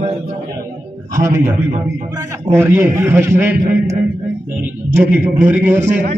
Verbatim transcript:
हाँ भैया, और ये फर्स्ट रेट जो कि ग्लोरी की ओर से